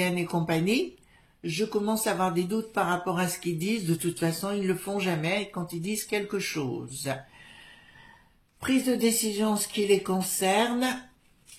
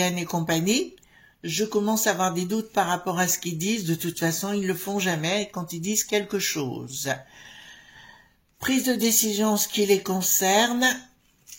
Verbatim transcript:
et compagnie, je commence à avoir des doutes par rapport à ce qu'ils disent. De toute façon, ils ne le font jamais quand ils disent quelque chose. Prise de décision en ce qui les concerne,